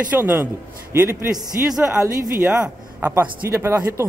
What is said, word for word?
pressionando. E ele precisa aliviar a pastilha para ela retornar.